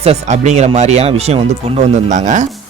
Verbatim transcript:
Success அப்படிங்கிற மாதிரியான விஷயம் வந்து கொண்டு வந்திருந்தாங்க.